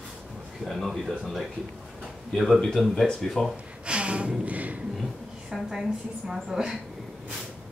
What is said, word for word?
Okay, I know he doesn't like it. You ever bitten bats before? Um, mm-hmm. Sometimes he smells.